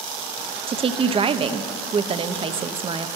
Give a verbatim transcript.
to take you driving with an enticing smile.